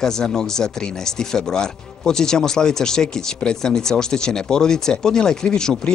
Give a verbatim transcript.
zakazanog za trinaesti februar. Podsjećamo, Slavica Šćekić, predstavnica oštećene porodice, podnijela je krivičnu prijavu